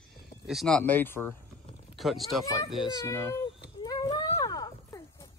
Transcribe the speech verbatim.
it's not made for cutting stuff like this, you know.